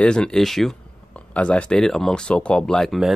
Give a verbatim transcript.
is an issue, as I've stated, amongst so-called black men.